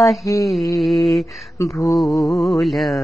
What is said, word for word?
आहे भूल।